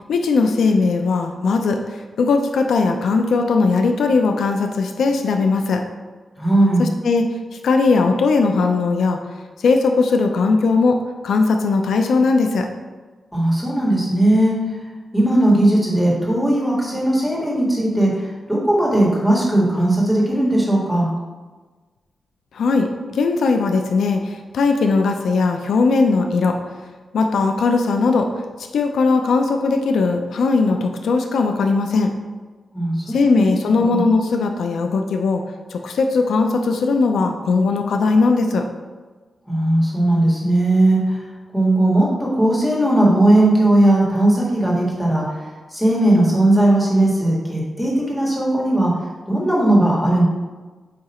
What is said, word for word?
未知の生命はまず動き方や環境とのやり取りを観察して調べます。そしはい。て光や音への反応や生息する環境も観察の対象なんです。ああ、そうなんですね。今の技術で遠い惑星の生命についてどこまで詳しく観察できるんでしょうか？はい、現在はですね、大気のガスや表面の色、また明るさなど地球から観測できる範囲の特徴しかわかりません。あ、そうなんで生命そのものすか。の姿や動きを直接観察するのは今後の課題なんです。ああ、そうなんですね。今後もっと高性能な望遠鏡や探査機ができたら、生命の存在を示す決定的な証拠にはどんなものがある